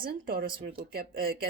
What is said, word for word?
Torus Virgo, Cap, uh,